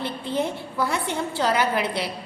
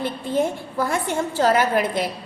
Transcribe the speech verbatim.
लिखती है, वहाँ से हम चौरागढ़ गए।